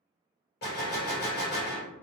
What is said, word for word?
(no speech)